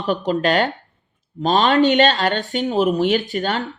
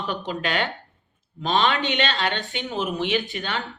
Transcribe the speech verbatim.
கொண்ட மாநில அரசின் ஒரு முயற்சி தான்